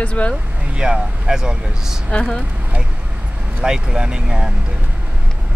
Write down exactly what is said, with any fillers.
as well? Yeah, as always. Uh-huh. I like learning and